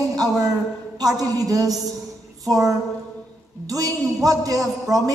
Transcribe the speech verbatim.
our party leaders for doing what they have promised.